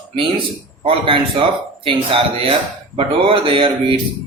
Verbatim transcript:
means all kinds of things are there, but over there weeds